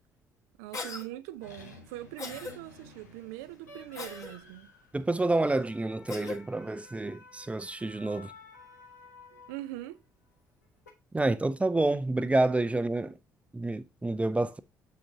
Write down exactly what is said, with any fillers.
Nossa, é muito bom. Foi o primeiro que eu assisti, o primeiro do primeiro mesmo. Depois vou dar uma olhadinha no trailer pra ver se, se eu assisti de novo. Uhum. Ah, então tá bom. Obrigado aí, já me, me, me deu bastante.